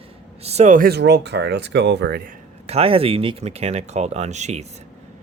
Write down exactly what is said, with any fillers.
So his role card, let's go over it. Kai has a unique mechanic called Unsheath.